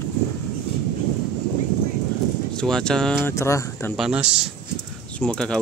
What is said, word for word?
Cuaca cerah dan panas, semoga